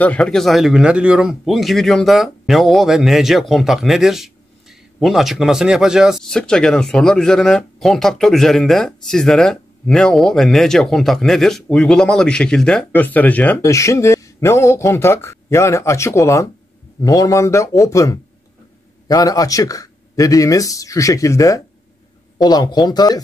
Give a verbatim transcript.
Herkese hayırlı günler diliyorum. Bugünkü videomda N O ve N C kontak nedir? Bunun açıklamasını yapacağız. Sıkça gelen sorular üzerine kontaktör üzerinde sizlere N O ve N C kontak nedir? Uygulamalı bir şekilde göstereceğim. E şimdi N O kontak yani açık olan, normalde open yani açık dediğimiz şu şekilde olan kontak